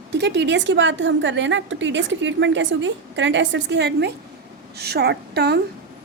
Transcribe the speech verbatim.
ठीक है, टीडीएस की बात हम कर रहे हैं ना, तो टीडीएस की ट्रीटमेंट कैसे होगी करंट एसेट्स के हेड में? Short term